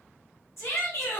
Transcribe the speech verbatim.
Damn you!